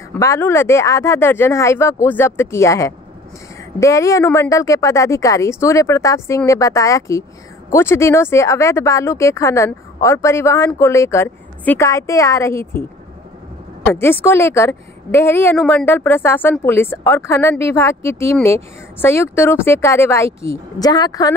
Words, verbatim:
बालू लदे आधा दर्जन हाइवा को जब्त किया है। डेहरी अनुमंडल के पदाधिकारी सूर्य प्रताप सिंह ने बताया कि कुछ दिनों से अवैध बालू के खनन और परिवहन को लेकर शिकायतें आ रही थी, जिसको लेकर डेहरी अनुमंडल प्रशासन, पुलिस और खनन विभाग की टीम ने संयुक्त रूप से कार्रवाई की, जहां खनन